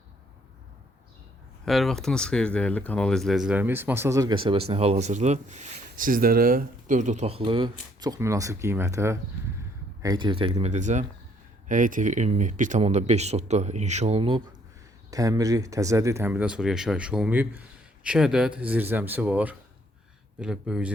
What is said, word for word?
Hər vaxtınız xeyir dəyərli kanal izləyicilərimiz. Masazır qəsəbəsinə hal-hazırda sizlərə dörd otaqlı, çox münasib qiymətə həyət evi təqdim edəcəm. Həyət evi ümumi bir tam beş sotda inşa olunub. Təmiri təzədir, təmirdən sonra yaşayış olmayıb. iki ədəd zirzəmisi var. Belə böyük